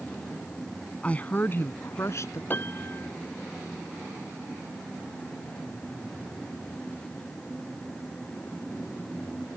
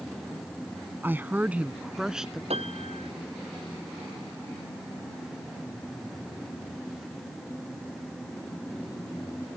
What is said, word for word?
I heard him crush the...